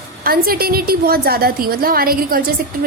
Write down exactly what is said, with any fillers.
uncertainty बहुत ज़्यादा थी, मतलब हमारे एग्रीकल्चर सेक्टर में